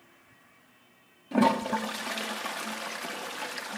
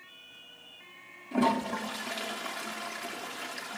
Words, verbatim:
(no speech)